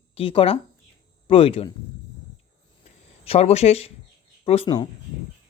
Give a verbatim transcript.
কী করা প্রয়োজন। সর্বশেষ প্রশ্ন,